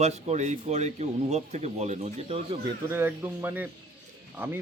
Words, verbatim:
অভ্যাস করে এই করে কেউ অনুভব থেকে বলেন, যেটা হচ্ছে ভেতরের একদম মানে আমি